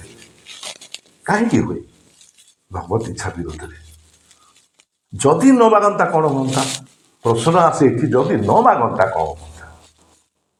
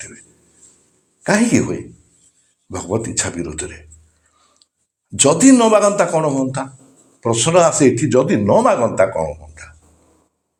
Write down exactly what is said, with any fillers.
କାହିଁକି ହୁଏ? ଭଗବତ ଇଚ୍ଛା ବିରୁଦ୍ଧରେ। ଯଦି ନ ମାଗନ୍ତା କ'ଣ ହୁଅନ୍ତା? ପ୍ରଶ୍ନ ଆସେ ଏଠି, ଯଦି ନ ମାଗନ୍ତା କ'ଣ ହୁଅନ୍ତା?